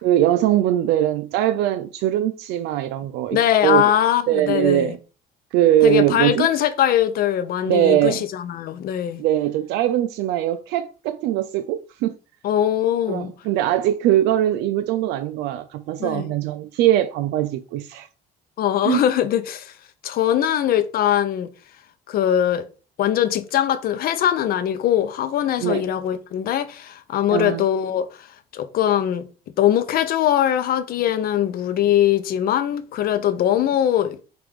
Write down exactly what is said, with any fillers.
그 여성분들은 짧은 주름 치마 이런 거 네. 입고 아 네네네. 네네네. 되게 그 뭐지? 밝은 색깔들 많이 네. 입으시잖아요. 네. 네. 좀 짧은 치마에 요 캡 같은 거 쓰고 어. 그럼 근데 아직 그거를 입을 정도는 아닌 것 같아서 네. 그냥 저는 티에 반바지 입고 있어요. 어 네. 저는 일단 그 완전 직장 같은 회사는 아니고 학원에서 네. 일하고 있는데 아. 아무래도 쪼끔 너무 캐주얼하기에는 무리지만 그래도 너무